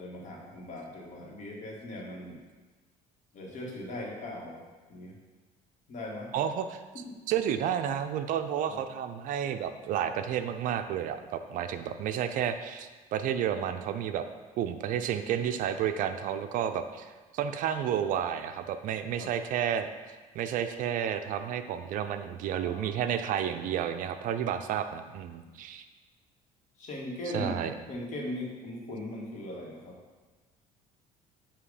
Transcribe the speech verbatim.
มาถามคุณบาทดูว่า วี เอฟ เอส เนี่ยมันเชื่อถือได้หรือเปล่าอย่างนี้ได้ไหมอ๋อเพราะเชื่อถือได้นะคุณต้นเพราะว่าเขาทำให้แบบหลายประเทศมากๆเลยอ่ะแบบหมายถึงแบบไม่ใช่แค่ประเทศเยอรมันเขามีแบบกลุ่มประเทศเชงเก้นที่ใช้บริการเขาแล้วก็แบบค่อนข้าง worldwide อะครับแบบไม่ไม่ครับใช่แค่ไม่ใช่แค่ทำให้ของเยอรมันอย่างเดียวหรือมีแค่ในไทยอย่างเดียวอย่างเงี้ยครับเท่าที่บาสทราบนะอืมเชงเก้นใช่ เชงเก้นนี่คุ้นๆมันคืออะไรนะครับ